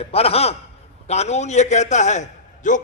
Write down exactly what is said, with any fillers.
पर हाँ, कानून ये कहता है